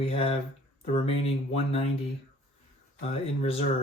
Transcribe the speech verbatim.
We have the remaining one ninety uh, in reserve.